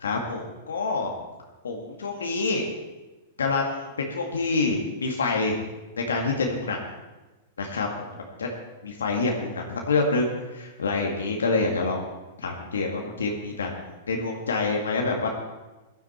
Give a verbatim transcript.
ครับผมก็ผมช่วงนี้กำลังเป็นช่วงที่มีไฟในการที่จะดูหนังนะครับแบบจะมีไฟที่อยากดูหนังสักเรื่องนึงอะไรอย่างนี้ก็เลยอยากจะลองถามเจมส์ว่าเจมส์มีแบบในดวงใจไหมแบบว่า